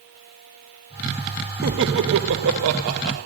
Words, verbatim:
(no speech)